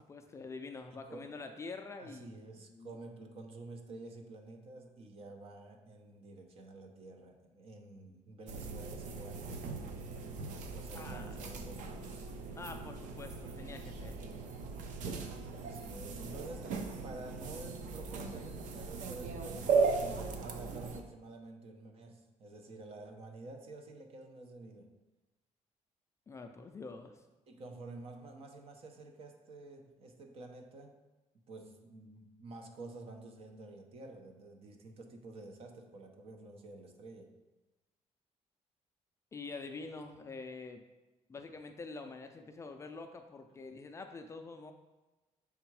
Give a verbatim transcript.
Pues adivino, va comiendo la Tierra y... Así es, come, consume estrellas y planetas y ya va en dirección a la Tierra en velocidades iguales. Ah, ah, por supuesto, tenía que ser. Entonces, para no aproximadamente un mes, es decir, a la humanidad sí o sí le queda un mes de vida. Ay, por Dios. Y conforme más, más y más se acerca este, este planeta, pues más cosas van sucediendo en la Tierra, de, de distintos tipos de desastres por la propia influencia de la estrella. Y adivino, eh, básicamente la humanidad se empieza a volver loca porque dicen, ah, pues de todos modos